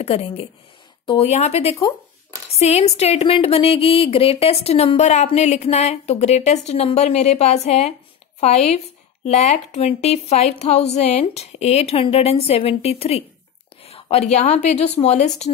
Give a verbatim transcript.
करेंगे। तो यहाँ पे देखो सेम स्टेटमेंट बनेगी, ग्रेटेस्ट नंबर आपने लिखना है। तो ग्रेटेस्ट नंबर मेरे पास है five lakh twenty five thousand eight hundred and seventy three, और यहाँ पे जो स्मॉलेस्ट